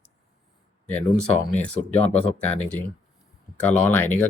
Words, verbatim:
เนี่ยรุ่นสองนี่สุดยอดประสบการณ์จริงๆก็ล้อไหล่นี่ก็